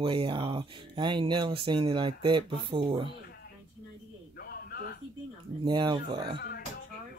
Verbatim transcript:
way y'all. I ain't never seen it like that before. Never.